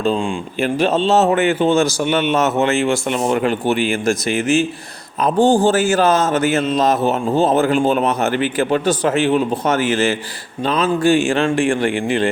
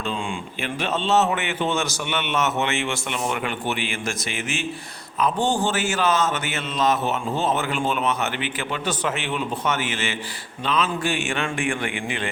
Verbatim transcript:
என்று அல்லாஹுடைய தூதர் ஸல்லல்லாஹு அலைஹி வஸல்லம் அவர்கள் கூறிய இந்த செய்தி அபூ ஹுரைரா ரலியல்லாஹு அன்ஹு அவர்கள் மூலமாக அறிவிக்கப்பட்டு ஸஹீஹுல் புகாரியிலே நான்கு இரண்டு என்ற எண்ணிலே